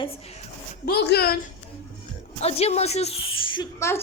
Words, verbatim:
Bugün acımasız şutlar